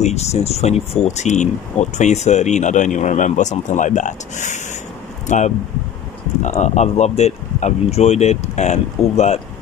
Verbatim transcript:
since twenty fourteen or twenty thirteen, I don't even remember, something like that. I've, uh, I've loved it, I've enjoyed it, and all that